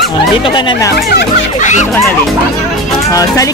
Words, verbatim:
Oh, dito ka na, Nak. Dito ka na, Lin. Oh, sa